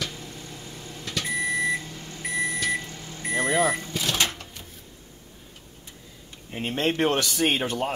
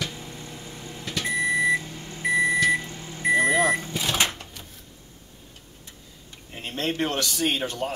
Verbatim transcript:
There we are. And you may be able to see there's a lot